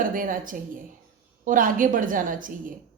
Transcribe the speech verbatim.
कर देना चाहिए और आगे बढ़ जाना चाहिए।